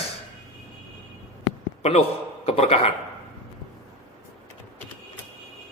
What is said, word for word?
penuh keberkahan.